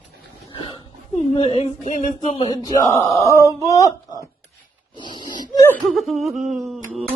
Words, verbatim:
Explain this to my job.